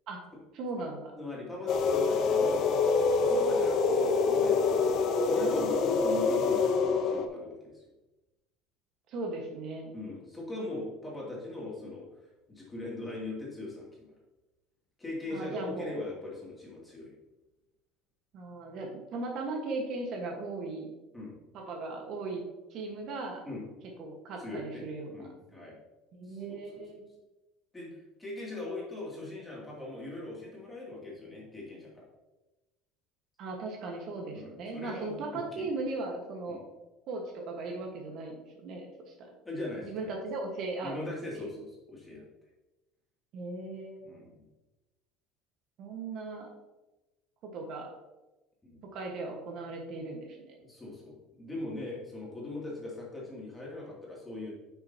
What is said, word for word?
あ、そうなんだ。つまりパパとママが親が持つコミュニケーションのスイッチがあるわけですよ。そうですね。うん、そこはもうパパたちのその熟練度合いによって強さが決まる。経験者あ、じゃあが多ければもやっぱりそのチームは強い。う、あー、じゃあたまたま経験者が多い、うん、パパが多いチームがうん、結構勝ったりす強いね。るような。うん、はい。そうそうそうそへえ。う。で、経験者が多いと初心者のパパもいろいろ教えてもらえるわけですよね、経験者から。あ、確かにそうでうん、すよね。まあ、それがそのパパ大きい。チームには、その、うん。コーチとかがいるわけじゃないですよね。そしたら。じゃないです、自分たちでじゃないです。教え合う自分たちでっていう。そうそうそう、教え合って。へえ。うん。そんなことがうん、都会では行われているんですね。そうそう。でもね、その子供たちがサッカーチームに入らなかったら、そういう